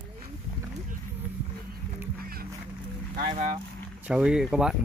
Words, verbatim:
Cài vào. Chào quý vị các bạn.